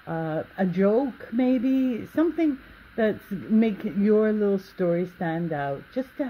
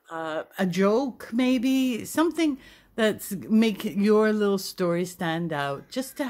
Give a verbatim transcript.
uh, a joke, maybe something that's make your little story stand out, just to